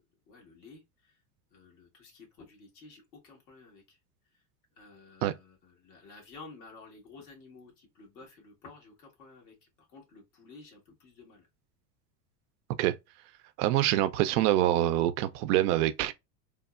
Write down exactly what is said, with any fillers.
ouais, le lait, euh, le, tout ce qui est produits laitiers, j'ai aucun problème avec. Euh, ouais. la, la viande, mais alors les gros animaux, type le bœuf et le porc, j'ai aucun problème avec. Par contre, le poulet, j'ai un peu plus de mal. Ok. Ah, moi, j'ai l'impression d'avoir euh, aucun problème avec